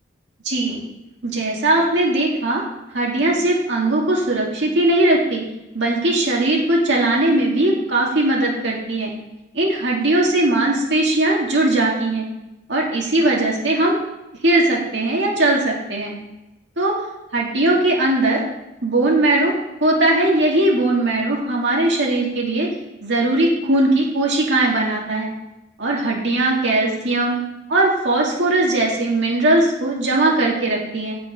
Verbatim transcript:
जी, जैसा आपने देखा, हड्डियां सिर्फ अंगों को सुरक्षित ही नहीं रखती, बल्कि शरीर को चलाने में भी काफी मदद करती है। इन हड्डियों से मांसपेशियां जुड़ जाती हैं और इसी वजह से हम हिल सकते हैं या चल सकते हैं। तो हड्डियों के अंदर बोन मैरो होता है, यही बोन मैरो हमारे शरीर के लिए जरूरी खून की कोशिकाएं बनाता है और हड्डियां कैल्शियम और फास्फोरस जैसे मिनरल्स को जमा करके रखती हैं।